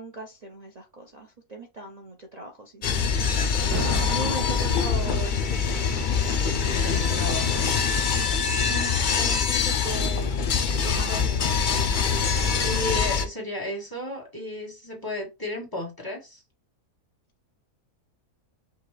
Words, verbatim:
Nunca hacemos esas cosas. Usted me está dando mucho trabajo, sinceramente. Y sería eso. Y se puede, tienen postres.